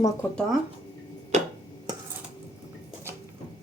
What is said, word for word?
смакота.